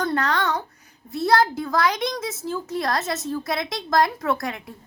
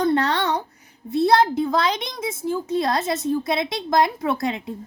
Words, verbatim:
So now we are dividing this nucleus as eukaryotic and prokaryotic.